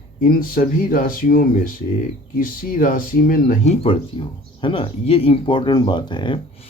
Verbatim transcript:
इन सभी राशियों में से किसी राशि में नहीं पड़ती हो, है ना, ये इम्पोर्टेंट बात है।